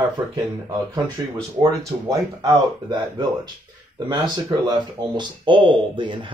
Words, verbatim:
African uh, country was ordered to wipe out that village. The massacre left almost all the inhabitants